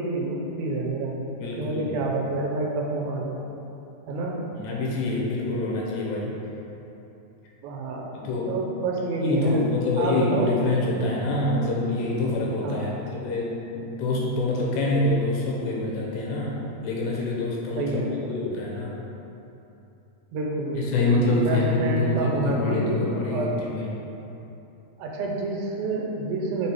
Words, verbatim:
दुखती है मेरा। तो मुझे बिल्कुल। क्या पता मेरे भाई कब फोन आ जाए, है ना। मैं भी चाहिए, बिल्कुल होना चाहिए भाई। हाँ। तो तो बस यही यही तो है। मतलब आप यही तो बताओ। डिफरेंस होता है ना, मतलब यही तो फर्क होता है, हाँ मतलब ये दोस्त तो मतलब कहने को तो दोस्त सबको ही बन जाते हैं ना, लेकिन असली दोस्त तो सही मतलब है। वही होता है ना। बिल्कुल ऐसा ही बिल्कुल। मतलब मैं तो फैमिली की तो मतलब मानता हूँ ना कि फैमिली तो बहुत बड़ी अ, होती है भाई। अच्छा जिस जिस